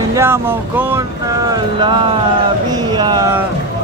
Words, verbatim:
Andiamo con la via